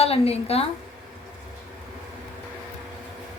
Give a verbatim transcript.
చాలండి ఇంకా